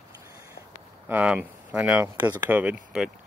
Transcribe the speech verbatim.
Um, I know because of COVID, but